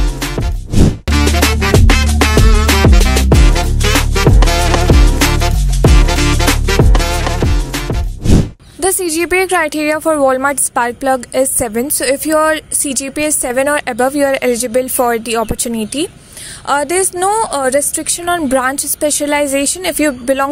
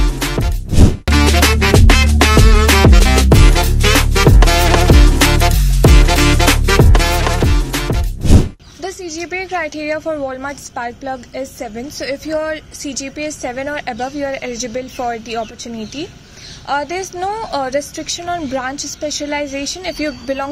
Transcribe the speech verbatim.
The C G P A criteria for Walmart Spark Plug is seven. So if your C G P A is seven or above, you are eligible for the opportunity. Uh, there is no uh, restriction on branch specialization. If you belong